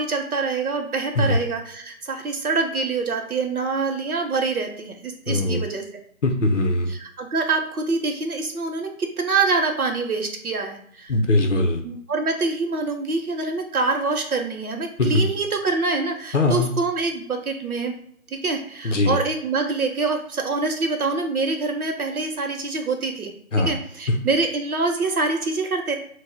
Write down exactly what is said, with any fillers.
चलता रहेगा और बहता हुँ, रहेगा, सारी सड़क गीली हो जाती है, नालियाँ भरी रहती हैं इस इसकी हुँ, वजह से। हुँ, अगर आप खुद ही देखिए ना, इसमें उन्होंने कितना ज़्यादा पानी वेस्ट किया है। बिल्कुल। और मैं तो यही मानूँगी कि अगर हमें कार वॉश करनी है, हमें हुँ, क्लीन हुँ, ही तो करना है ना, तो हाँ, उसको हम एक बकेट में, ठीक है? जी, और एक मग लेके, और स ऑनेस्टली बताऊँ ना, मेरे घर में पहले ये सारी चीज़ें होती थी, ठीक हाँ। है? मेरे इन-लॉज़ ये सारी चीज़ें करते